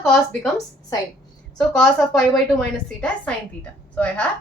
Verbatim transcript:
cos becomes sin. So cos of pi by two minus theta is sin theta. So I have